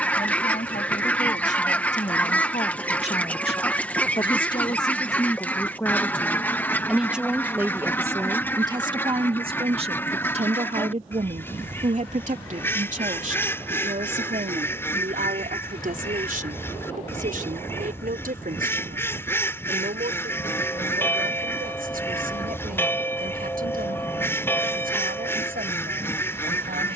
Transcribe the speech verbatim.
when Frank had heard a bird shout down on the hall of the charge, but his jealousy was mingled with gratitude, and he joined Lady Eversleigh in testifying his friendship for the tender-hearted woman who had protected and cherished Laura Sivona in the hour of her desolation. The position made no difference to her, and no more frequent or more welcome guests were seen at Weymouth than Captain Duncan, his daughter and son-in-law, and Tom